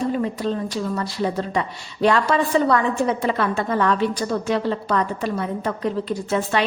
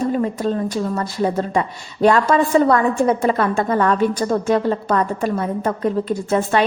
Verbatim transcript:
మిత్రుల నుంచి విమర్శలు ఎదురుంటాయి. వ్యాపారస్తులు వాణిజ్యవేత్తలకు అంతగా లాభించదు. ఉద్యోగులకు బాధ్యతలు మరింత ఉక్కిరిబిక్కిరి చేస్తాయి.